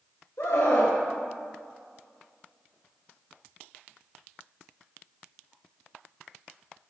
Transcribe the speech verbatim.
(no speech)